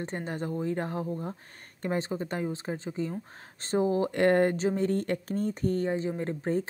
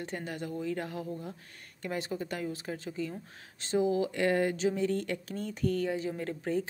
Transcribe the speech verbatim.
से अंदाज़ा हो ही रहा होगा कि मैं इसको कितना यूज़ कर चुकी हूँ। सो so, जो मेरी एक्नी थी या जो मेरे ब्रेक